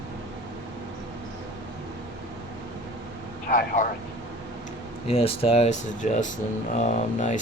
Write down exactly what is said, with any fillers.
Ty Hart. Yes, Ty, this is Justin. Um, nice